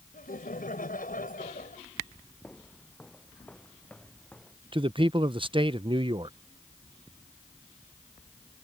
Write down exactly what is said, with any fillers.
To the people of the state of New York.